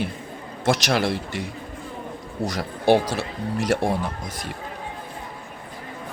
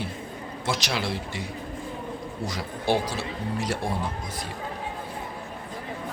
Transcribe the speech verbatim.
почало йти уже около мільйона осіб.